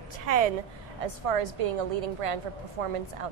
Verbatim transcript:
ten as far as being a leading brand for performance out